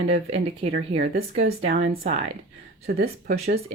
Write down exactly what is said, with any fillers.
of indicator here. This goes down inside. So this pushes